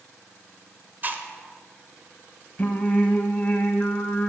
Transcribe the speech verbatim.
(no speech)